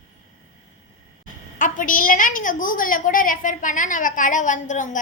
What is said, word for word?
அப்படி இல்லைன்னா நீங்கள் கூகுளில் கூட ரெஃபர் பண்ணால் நம்ம கடை வந்துடுங்க.